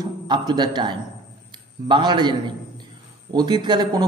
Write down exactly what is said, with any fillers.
Up to that time. বাংলাটা জেনে নিই। অতীতকালে কোনো